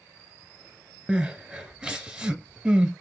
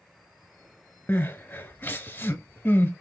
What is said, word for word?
Mm.